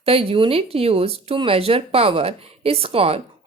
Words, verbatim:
The unit used to measure power is called